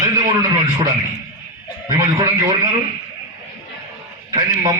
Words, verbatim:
నరేంద్ర మోడీ ఉన్నారు చూసుకోవడానికి, మిమ్మల్ని చూసుకోవడానికి ఎవరున్నారు? కానీ